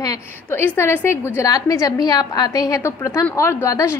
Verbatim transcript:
हैं। तो इस तरह से गुजरात में जब भी आप आते हैं तो प्रथम और द्वादश